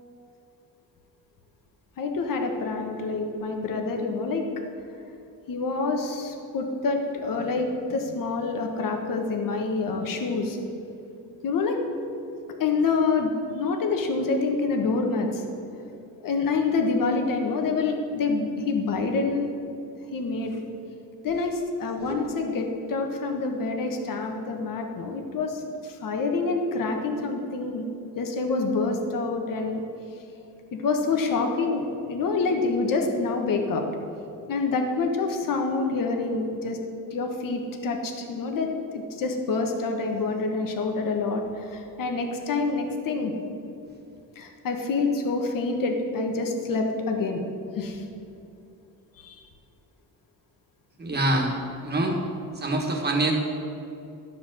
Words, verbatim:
I too had a prank like my brother, you know, like he was put that uh, like the small uh, crackers in my uh, shoes. You know, like in the not in the shoes, I think in the doormats. And in the Diwali time, no, they will they he bite and he made. Then I s- uh, once I get out from the bed, I stamped the mat. No, it was firing and cracking something. Just I was burst out and it was so shocking. You know, like you just now wake up and that much of sound hearing, just your feet touched. You know that it just burst out. I burned and I shouted a lot. And next time, next thing. I feel so fainted. I just slept again. Yeah, you know, some of the funniest